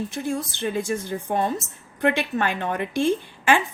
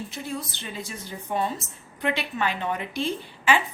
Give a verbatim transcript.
introduce religious reforms, protect minority and